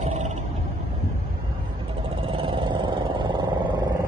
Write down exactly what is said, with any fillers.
(no speech)